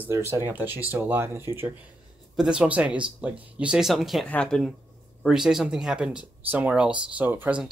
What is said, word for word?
they're setting up that she's still alive in the future. But that's what I'm saying, is, like, you say something can't happen, or you say something happened somewhere else, so present